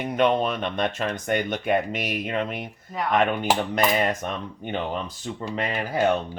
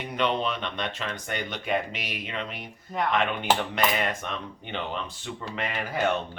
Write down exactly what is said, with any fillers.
no one. I'm not trying to say, look at me. You know what I mean? No. I don't need a mask. I'm, you know, I'm Superman. Hell